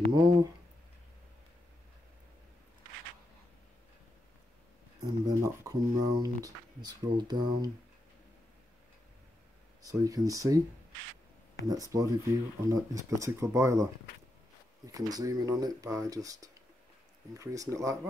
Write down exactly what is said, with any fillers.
more. And then I'll come round and scroll down so you can see an exploded view on that, this particular boiler. You can zoom in on it by just increasing it like that.